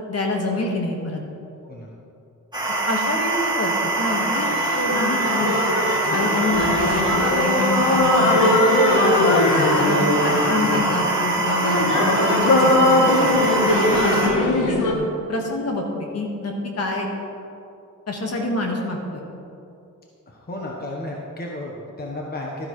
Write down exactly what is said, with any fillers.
द्यायला जमेल की नाही परत. अशा वेळी मी करते. पण अगदी नाही आहे आणि त्यांनी मागितलं किंवा काहीतरी आठवण येत असेल किंवा मला त्यांची आठवण येत असेल, तर मी अशा वेळी एक प्रसंग बघते, की नक्की काय कशासाठी माणूस मागतोय. हो ना, कारण हे के त्यांना बँकेत